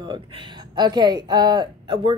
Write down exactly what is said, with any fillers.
Okay, uh, we're